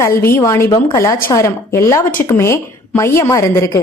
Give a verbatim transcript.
கல்வி, வாணிபம், கலாச்சாரம் எல்லாவற்றுக்குமே மையமா இருந்திருக்கு.